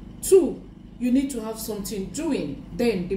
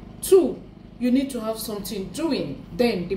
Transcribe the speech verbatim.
Two, you need to have something doing. Then the